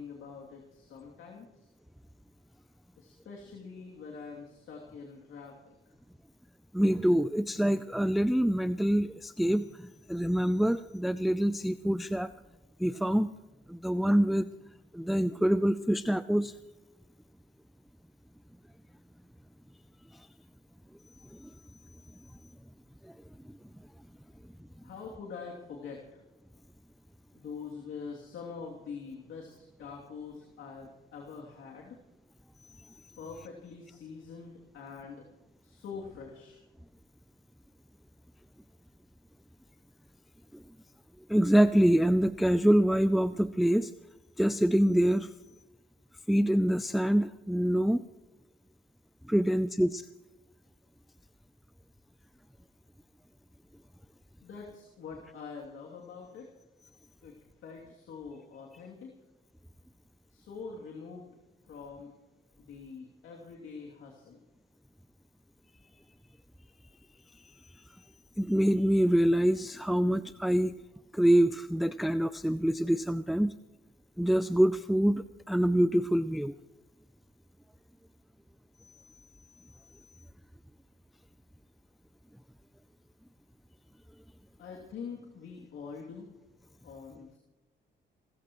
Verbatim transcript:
about it sometimes, especially when I'm stuck in traffic. Me too. It's like a little mental escape. Remember that little seafood shack we found? The one with the incredible fish tacos? How could I forget? Those were some of the best tacos I've ever had, perfectly seasoned and so fresh. Exactly, and the casual vibe of the place, just sitting there, feet in the sand, no pretenses. That's what I love about it. It felt so authentic, so removed from the everyday hustle. It made me realize how much I crave that kind of simplicity sometimes. Just good food and a beautiful view. I think we all do on